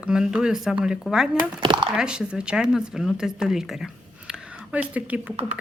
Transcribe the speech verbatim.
Рекомендую самолікування, краще, звичайно, звернутися до лікаря. Ось такі покупки